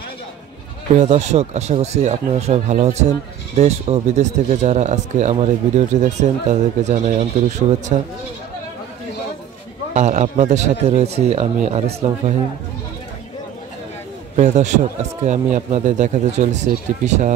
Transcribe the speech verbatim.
প্রিয় দর্শক, আশা করছি আপনারা সবাই ভালো আছেন। দেশ ও বিদেশ থেকে যারা আজকে আমার এই ভিডিওটি দেখছেন তাদেরকে জানাই আন্তরিক শুভেচ্ছা। আর আপনাদের সাথে রয়েছি আমি আর ইসলাম ফাহিম। প্রিয় দর্শক, আজকে আমি আপনাদের দেখাতে চলেছি একটি বিশাল